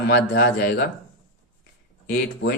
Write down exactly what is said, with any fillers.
माध्य आ जाएगा eight point